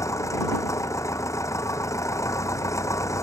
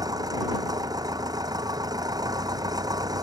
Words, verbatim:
(no speech)